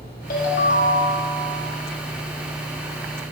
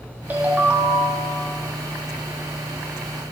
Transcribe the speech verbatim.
(no speech)